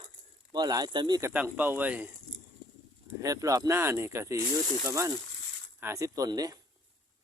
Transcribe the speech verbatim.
บ่หลายแต่มีกระตั้งเป้าไว้เฮ็ดรอบหน้านี่ก็สิอยู่ที่ประมาณห้าสิบต้นเด้